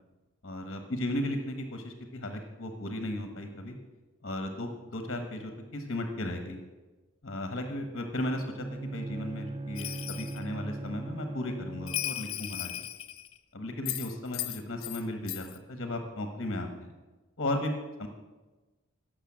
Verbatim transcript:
और अपनी जीवनी भी लिखने की कोशिश की थी, हालाँकि वो पूरी नहीं हो पाई कभी और दो दो चार पेजों तक ही सिमट के रह गई। अ, हालाँकि व फिर मैंने सोचा था कि भई जीवन में चूँकि अभी आने वाले समय में मैं पूरी करूँगा उसको और लिखूँगा आगे। अब लेकिन देखिए उस समय तो जितना समय मिल भी जाता था, जब आप नौकरी में आते हैं, तो और भी सम